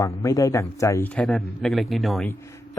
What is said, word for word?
หวังไม่ได้ดั่งใจแค่นั้นเล็กๆน้อยๆ